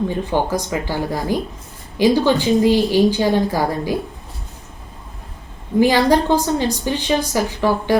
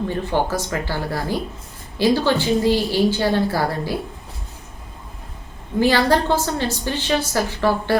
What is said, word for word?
మీరు ఫోకస్ పెట్టాలి. కానీ ఎందుకు వచ్చింది ఏం చేయాలని కాదండి, మీ అందరి కోసం నేను స్పిరిచువల్ సెల్ఫ్ డాక్టర్